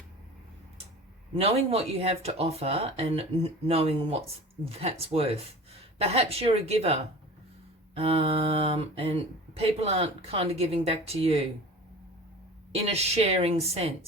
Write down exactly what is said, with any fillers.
knowing what you have to offer and n knowing what that's worth. Perhaps you're a giver, um, and people aren't kind of giving back to you in a sharing sense.